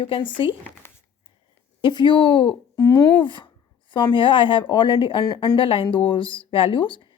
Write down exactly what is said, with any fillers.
You can see if you move from here, I have already un underlined those values.